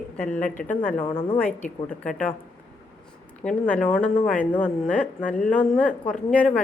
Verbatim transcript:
ഇതെല്ലാം ഇട്ടിട്ട് നല്ലോണം ഒന്ന് വഴറ്റി കൊടുക്കുക കേട്ടോ. ഇങ്ങനെ നല്ലോണം ഒന്ന് വഴന്ന് വന്ന് നല്ലൊന്ന് കുറഞ്ഞൊരു